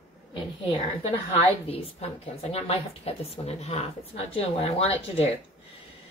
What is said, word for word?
in here. I'm going to hide these pumpkins. I might have to cut this one in half. It's not doing what I want it to do.